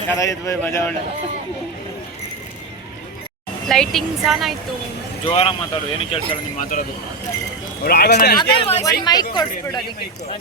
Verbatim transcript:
Lighting ಚೆನ್ನಾಯ್ತು. ಜೋರ ಮಾತಾಡು, ಏನು ಕೇಳಿಸಲ್ಲ ನೀನು ಮಾತಾಡೋದು. ಮೈಕ್ ಕೊಡ್ಸ್ಬಿಡು ಅದಕ್ಕೆ.